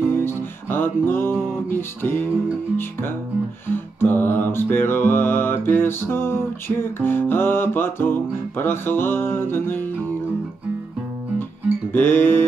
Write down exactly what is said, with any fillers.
Есть одно местечко, там сперва песочек, а потом прохладный